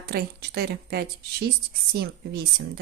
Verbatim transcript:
три, чотири, п'ять, шість, сім, вісім,